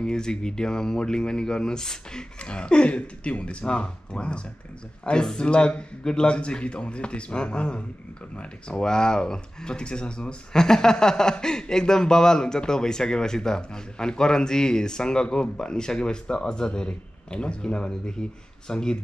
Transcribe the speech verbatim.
music भिडियोमा modelling पनि गर्नुस् त्यो हुँदैछ ल गुड लक जुन चाहिँ गीत आउँदै त्यसमा गर्नु आँटेको छ वाउ प्रतीक्षा साच्नुहोस् एकदम बवाल हुन्छ त भइसकेपछि त अनि करणजीसँगको भनिसकेपछि त अझ धेरै हैन किनभनेदेखि सङ्गीत